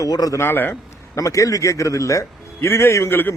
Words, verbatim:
ஓடுறதுனால நம்ம கேள்வி கேட்கறது இல்ல. இதுவே இவங்களுக்கு